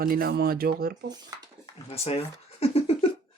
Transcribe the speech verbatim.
Kanina ang mga joker po. Nasa'yo.